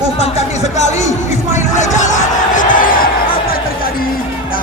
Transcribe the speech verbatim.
Umpan kaki sekali, Ismail mulai jalan. Apa yang terjadi?